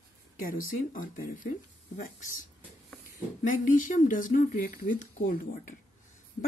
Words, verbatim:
kerosene or paraffin wax. Magnesium does not react with cold water,